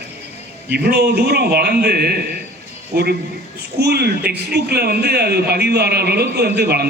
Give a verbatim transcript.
இவ்வளோ தூரம் வளர்ந்து ஒரு ஸ்கூல் டெக்ஸ்ட் புக்கில் வந்து அது பதிவாகிற அளவுக்கு வந்து வளர்ந்து